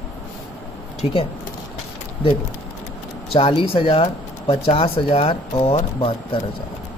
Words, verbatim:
ठीक है, देखो चालीस हजार, पचास हजार और बहत्तर हजार।